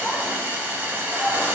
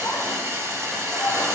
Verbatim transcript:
(no speech)